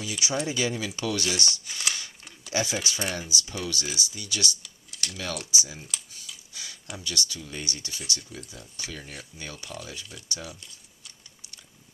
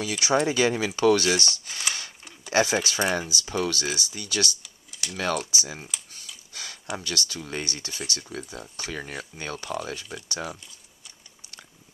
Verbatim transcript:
When you try to get him in poses, F X Friends poses, he just melts, and I'm just too lazy to fix it with uh, clear nail polish, but um,